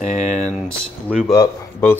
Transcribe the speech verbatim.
and lube up both